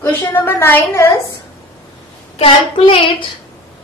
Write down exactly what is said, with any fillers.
Question number nine is calculate